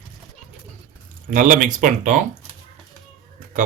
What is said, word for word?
நல்லா மிக்ஸ் பண்ணிட்டோம்.